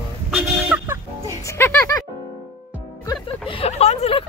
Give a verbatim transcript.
कौन सी